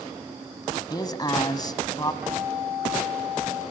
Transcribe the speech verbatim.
His eyes popped